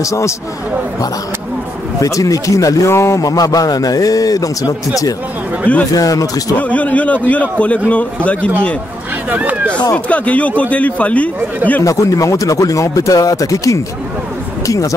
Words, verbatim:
Sens, voilà. Petit Niki na Lyon, maman bana na eh, donc c'est notre petite. Nous vient notre histoire. Yo yo yo yo collègue non zaki bien. En tout cas que yo côté li fali, na ko ni mangote na ko linga on peut attaquer King. King